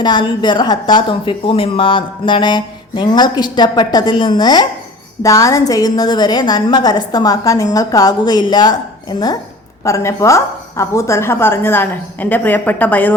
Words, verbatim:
എന്താണ്, നിങ്ങൾക്കിഷ്ടപ്പെട്ടതിൽ നിന്ന് ദാനം ചെയ്യുന്നത് വരെ നന്മ കരസ്ഥമാക്കാൻ നിങ്ങൾക്കാകുകയില്ല എന്ന് പറഞ്ഞപ്പോൾ അബൂ തൽഹ പറഞ്ഞതാണ്, എൻ്റെ പ്രിയപ്പെട്ട ബൈറു